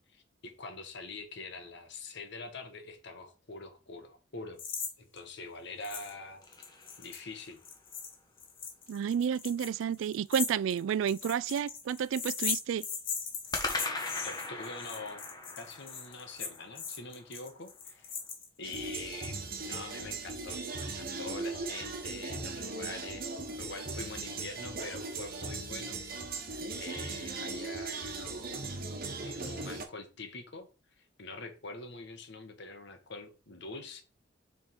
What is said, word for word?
Y cuando salí, que eran las seis de la tarde, estaba oscuro, oscuro, oscuro. Entonces igual era difícil. Ay, mira, qué interesante. Y cuéntame, bueno, en Croacia, ¿cuánto tiempo estuviste? Estuve uno, casi una semana, si no me equivoco. Y no, a mí me encantó, me encantó la gente, los lugares. Igual fuimos en invierno, pero fue muy bueno. Eh, allá hay un alcohol típico, no recuerdo muy bien su nombre, pero era un alcohol dulce